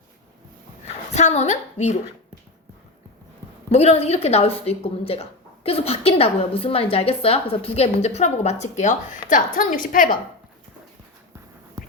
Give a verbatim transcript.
사 넣으면 위로. 뭐 이런 이렇게 나올 수도 있고 문제가. 그래서 바뀐다고요. 무슨 말인지 알겠어요? 그래서 두 개 문제 풀어보고 마칠게요. 자, 천육십팔 번.